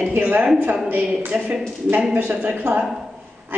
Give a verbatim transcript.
And he learned from the different members of the club.